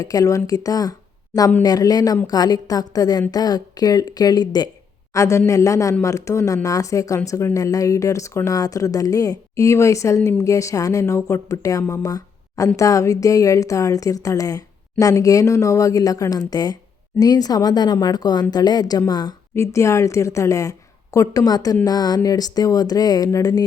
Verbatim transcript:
ಕೆಲವೊಂದ್ಕಿತ ನಮ್ಮ ನೆರಳೆ ನಮ್ಮ ಕಾಲಿಗೆ ತಾಕ್ತದೆ ಅಂತ ಕೇಳಿ ಕೇಳಿದ್ದೆ ಅದನ್ನೆಲ್ಲ ನಾನು ಮರೆತು ನನ್ನ ಆಸೆ ಕನಸುಗಳನ್ನೆಲ್ಲ ಈಡೇರಿಸ್ಕೊಳೋ ಆತುರದಲ್ಲಿ ಈ ವಯಸ್ಸಲ್ಲಿ ನಿಮಗೆ ಶಾನೆ ನೋವು ಕೊಟ್ಬಿಟ್ಟೆ ಅಮ್ಮಮ್ಮ ಅಂತ ವಿದ್ಯೆ ಹೇಳ್ತಾ ಅಳ್ತಿರ್ತಾಳೆ. ನನಗೇನು ನೋವಾಗಿಲ್ಲ ಕಣಂತೆ, ನೀನು ಸಮಾಧಾನ ಮಾಡ್ಕೊ ಅಂತಾಳೆ ಅಜ್ಜಮ್ಮ. ವಿದ್ಯೆ ಅಳ್ತಿರ್ತಾಳೆ. ಕೊಟ್ಟು ಮಾತನ್ನ ನಡೆಸದೆ ಹೋದ್ರೆ ನಡು